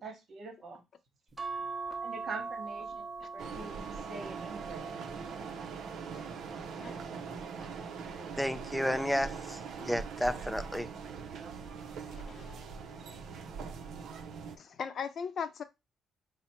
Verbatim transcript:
That's beautiful. And your confirmation for you to stay in England. Thank you, and yes, yeah, definitely. And I think that's a